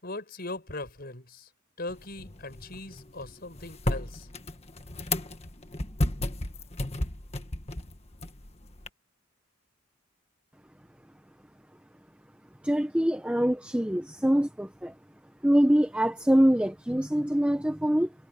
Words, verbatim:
What's your preference? Turkey and cheese or something else? Turkey and cheese sounds perfect. Maybe add some lettuce and tomato for me.